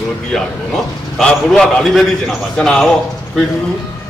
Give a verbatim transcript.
တို့သိရတယ်ပေါ့နော်ဒါဘိုးတို့ကဒါလေးပဲသိချင်တာပါကျွန်တော်တော့ဖေတူ